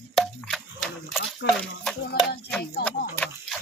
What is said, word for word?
个呢？